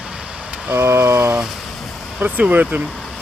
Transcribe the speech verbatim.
працьовитим,